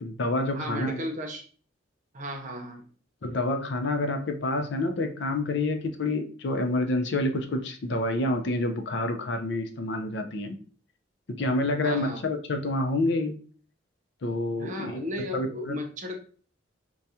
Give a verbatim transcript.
दवा जो हाँ, खाना है, मेडिकल का श- हाँ हाँ हाँ। तो दवा खाना अगर आपके पास है ना, तो एक काम करिए कि थोड़ी जो इमरजेंसी वाली कुछ कुछ दवाइयाँ होती हैं जो बुखार उखार में इस्तेमाल हो जाती हैं, क्योंकि हमें लग रहा है हाँ हाँ मच्छर वच्छर तो वहाँ होंगे ही, तो हाँ, एक तो नहीं, कभी अब तुरंत। मच्छर